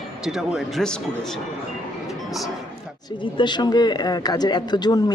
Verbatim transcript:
যেটা ও অ্যাড্রেস করেছে। সৃজিতদার সঙ্গে কাজের এতজন